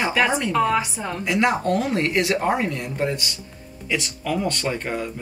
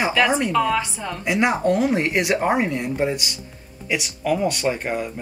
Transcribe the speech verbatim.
Yeah, That's Army Man. Awesome. And not only is it Army Man, but it's it's almost like a